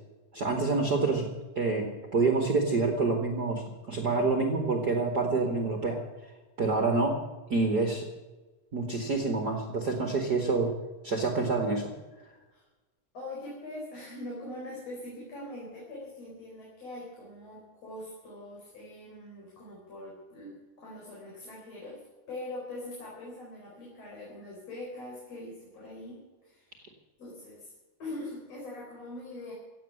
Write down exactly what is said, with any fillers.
O sea, antes a nosotros eh, podíamos ir a estudiar con los mismos, o sea, pagar lo mismo porque era parte de la Unión Europea, pero ahora no, y es muchísimo más. Entonces no sé si eso, o sea, si has pensado en eso. Oye, pues, no como no específicamente, pero sí entiendo que hay como costos em, como por l- cuando son extranjeros, pero pues estaba pensando en aplicar algunas becas que he visto por ahí. Entonces, esa era como mi idea.